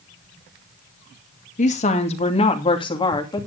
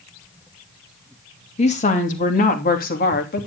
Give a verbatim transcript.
These signs were not works of art, but